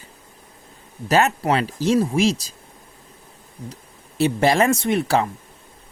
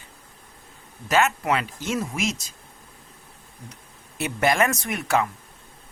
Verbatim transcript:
that point in which a balance will come.